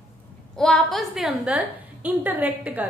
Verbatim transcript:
ਉਹ ਆਪਸ ਦੇ ਅੰਦਰ ਇੰਟਰੈਕਟ ਕਰ